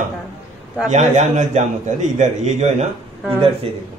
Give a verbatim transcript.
तो यहाँ यहाँ न जाम होता है इधर, ये जो है ना इधर से देखो